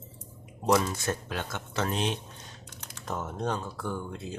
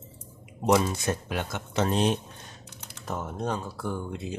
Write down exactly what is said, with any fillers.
บนเสร็จไปแล้วครับตอนนี้ต่อเนื่องก็คือวิดี